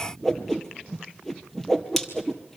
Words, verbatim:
(no speech)